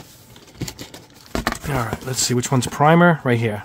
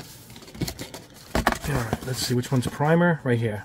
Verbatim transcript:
All right, let's see which one's primer. Right here.